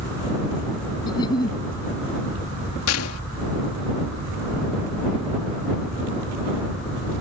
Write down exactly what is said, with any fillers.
(no speech)